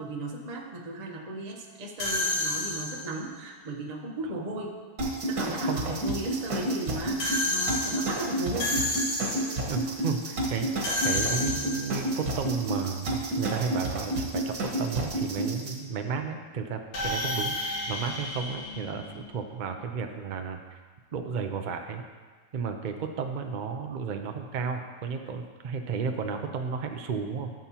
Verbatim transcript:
Bởi vì nó rất mát, và thứ hai là polyester nó thì nó rất nóng, bởi vì nó không hút mồ hôi. Tất cả các sản phẩm polyester ấy thì nó nó nó hút mồ hôi. Cái cái cốt tông mà người ta hay bảo phải chọn cốt tông thì mới máy mát ấy. Thực ra cái đấy không đúng, nó mát hay không ấy, thì là phụ thuộc vào cái việc là độ dày của vải ấy. Nhưng mà cái cốt tông ấy, nó độ dày nó không cao, có những cậu hay thấy là quần áo cốt tông nó hay bị xù đúng không?